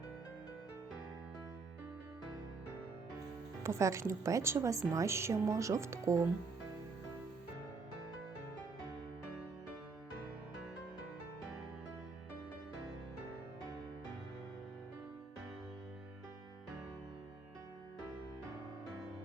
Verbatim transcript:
Поверхню печива змащуємо жовтком.